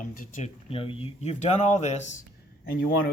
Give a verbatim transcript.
Um, to, to, you know, you, you've done all this and you want to